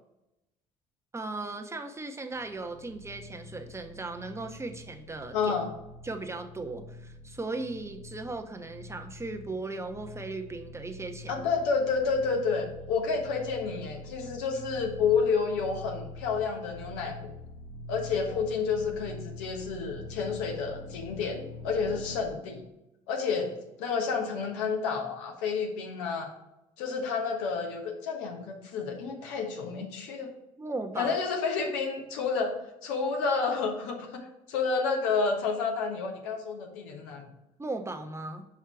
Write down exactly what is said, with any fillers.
呃，像是现在有进阶潜水证照，能够去潜的点嗯，就比较多，所以之后可能想去帛琉或菲律宾的一些啊，潜点。对对对对对对，我可以推荐你诶，其实就是帛琉有很漂亮的牛奶湖，而且附近就是可以直接是潜水的景点，而且是圣地，而且那个像长滩岛啊、菲律宾啊，就是它那个有个叫两个字的，因为太久没去了，墨宝，反正就是菲律宾除了除了除了那个长沙滩以外，你刚刚说的地点在哪里？墨宝吗？